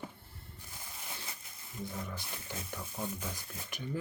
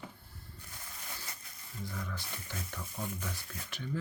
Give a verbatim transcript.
Zaraz tutaj to odbezpieczymy.